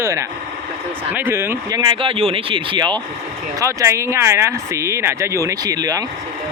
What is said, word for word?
น่ะไม่ถึงยังไงก็อยู่ในขีดเขียวเข้าใจง่ายๆนะสีน่ะจะอยู่ในขีดเหลือง